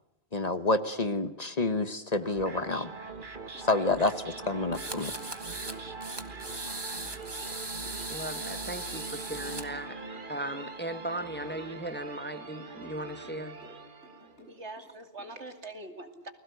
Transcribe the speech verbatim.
you know, what you choose to be around. So yeah, that's what's coming up for me. Love that. Thank you for sharing that. Um, and Bonnie, I know you hit on mine. Do you, you want to share? Yes, there's one other thing with that.